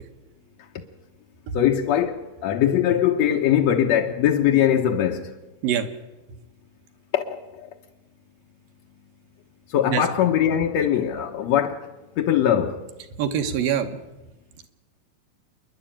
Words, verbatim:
So it's quite uh, difficult to tell anybody that this biryani is the best. Yeah, So that's apart from biryani, tell me uh, what people love. okay. So yeah,